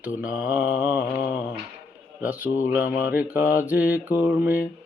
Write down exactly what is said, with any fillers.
তো না রাসূল আমার কাজে কর্মে